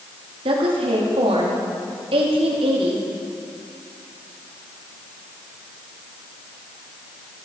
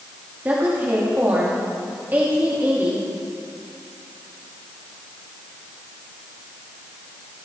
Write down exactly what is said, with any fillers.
Douglas Haig born. eighteen eighty